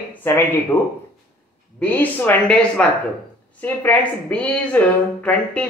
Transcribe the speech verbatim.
seventy-two. B's one day's work. See friends, B is twenty